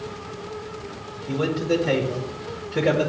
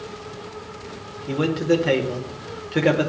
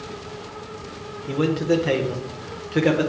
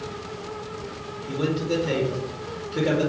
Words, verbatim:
He went to the table, took up a